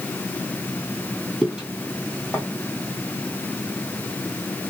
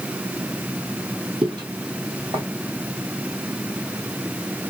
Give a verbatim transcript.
(no speech)